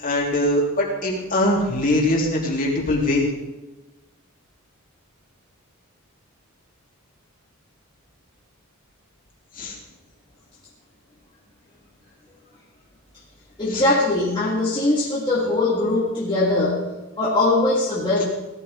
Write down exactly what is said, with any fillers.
and uh, but in a hilarious and relatable way. Exactly, and the scenes with the whole group together are always the best.